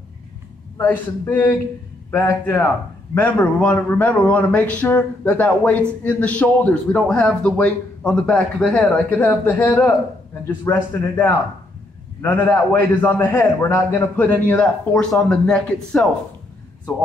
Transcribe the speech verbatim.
Nice and big, back down. Remember, we want to remember we want to make sure that that weight's in the shoulders. We don't have the weight on the back of the head. I could have the head up and just resting it down. None of that weight is on the head. We're not going to put any of that force on the neck itself.